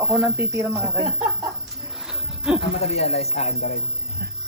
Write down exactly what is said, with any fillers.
Ako nang titira ng akin. Ang mata-realize, akin ka rin.